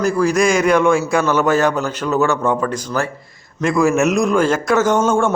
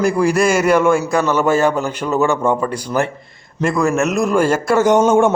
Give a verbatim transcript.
మీకు ఇదే ఏరియాలో ఇంకా నలభై యాభై లక్షల్లో కూడా ప్రాపర్టీస్ ఉన్నాయి. మీకు నెల్లూరులో ఎక్కడ కావాలన్నా కూడా